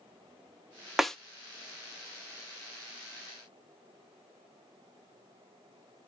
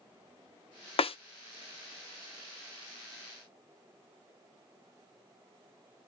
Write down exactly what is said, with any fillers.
(no speech)